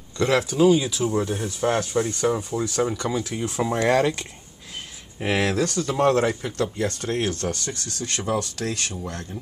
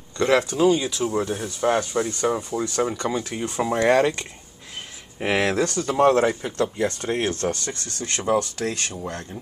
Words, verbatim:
Good afternoon, YouTuber. This is Fast Freddy seven forty-seven coming to you from my attic. And this is the model that I picked up yesterday. It's a sixty-six Chevelle station wagon.